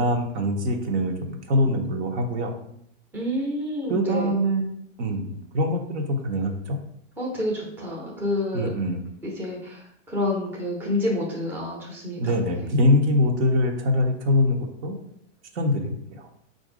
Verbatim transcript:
알람 방지 기능을 좀 켜 놓는 걸로 하고요. 음 네. 그다음에 음 그런 것들은 좀 가능하겠죠? 어 되게 좋다. 그 음음. 이제 그런 그 금지 모드 아 좋습니다. 네네. 네. 비행기 모드를 차라리 켜 놓는 것도 추천드릴게요.